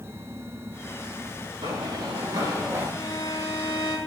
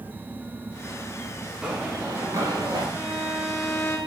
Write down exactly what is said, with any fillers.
(no speech)